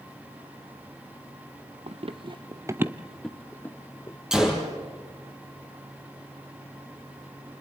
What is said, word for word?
(no speech)